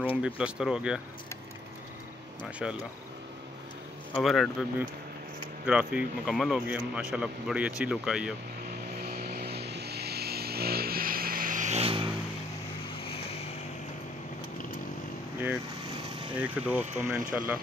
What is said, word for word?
Room भी प्लस्तर हो गया माशाल्लाह। ओवर हेड पे भी ग्राफी मुकम्मल हो गई है माशाल्लाह, बड़ी अच्छी लुक आई है। ये एक से दो हफ्तों में इंशाल्लाह